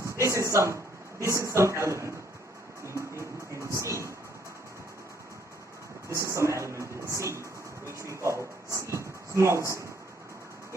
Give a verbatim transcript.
This is some this is some element in, in, in C. This is some element in C, which we call C, small c.